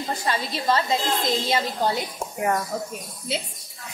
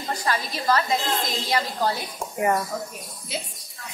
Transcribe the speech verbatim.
For Shavi ki baat, that is Semiya we call it. Yeah. Okay. Next.